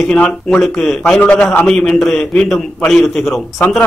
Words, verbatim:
உங்களுக்கு பயனுள்ளதாக அமையும் என்று மீண்டும் வலியுறுத்துகிறோம். சந்திர